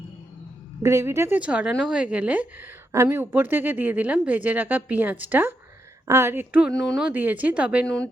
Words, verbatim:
গ্রেভিটাকে ছড়ানো হয়ে গেলে আমি উপর থেকে দিয়ে দিলাম ভেজে রাখা পেঁয়াজটা, আর একটু নুনও দিয়েছি, তবে নুন